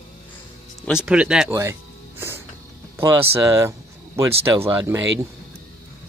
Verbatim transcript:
Let's put it that way. Plus a wood stove I'd made.